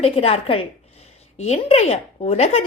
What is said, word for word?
இன்றைய உலக